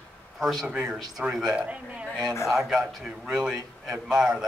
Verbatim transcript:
perseveres through that. Amen. And I got to really admire that.